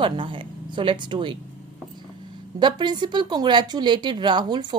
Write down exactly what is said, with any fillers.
करना है. So let's do it. The principal congratulated Rahul for